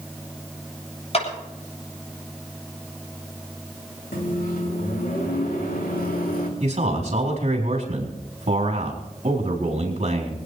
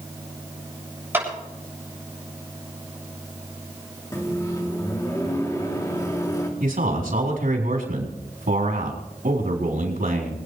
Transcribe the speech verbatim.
He saw a solitary horseman far out over the rolling plain.